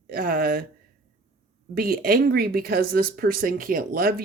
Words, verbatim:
uh, be angry because this person can't love